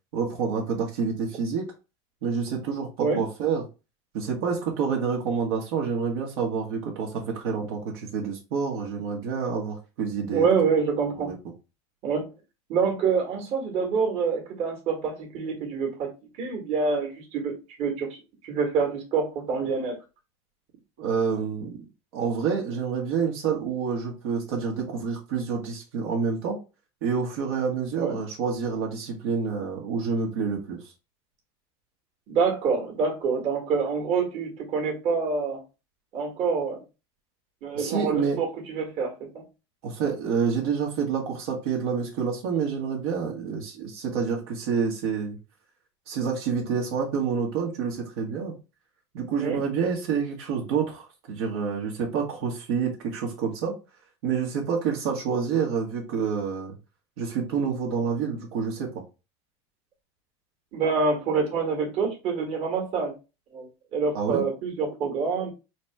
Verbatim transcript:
reprendre un peu d'activité physique, mais je sais toujours pas quoi Ouais. faire. Je sais pas, est-ce que tu aurais des recommandations? J'aimerais bien savoir, vu que toi, ça fait très longtemps que tu fais du sport, j'aimerais bien avoir quelques idées et Ouais, tout. ouais, je Mais comprends. bon. Ouais. Donc, euh, en soi, tout d'abord, euh, est-ce que tu as un sport particulier que tu veux pratiquer ou bien juste tu veux, tu veux, tu, tu veux faire du sport pour ton bien-être? Euh, En vrai, j'aimerais bien une salle où euh, je peux, c'est-à-dire découvrir plusieurs disciplines en même temps et au fur et à mesure Ouais. euh, choisir la discipline euh, où je me plais le plus. D'accord, d'accord. Donc, euh, en gros, tu ne connais pas encore le, Si, genre, le mais sport que tu veux faire, c'est ça? en fait, euh, j'ai déjà fait de la course à pied et de la musculation, mais j'aimerais bien, euh, si- c'est-à-dire que c'est, c'est, ces activités sont un peu monotones, tu le sais très bien. Du coup, j'aimerais Oui. bien essayer quelque chose d'autre, c'est-à-dire, euh, je sais pas, CrossFit, quelque chose comme ça, mais je sais pas quelle salle choisir euh, vu que euh, je suis tout nouveau dans la ville, du coup, je sais pas. Ben, pour être honnête avec toi, tu peux venir à ma salle. Elle Ah offre ouais? euh, plusieurs programmes.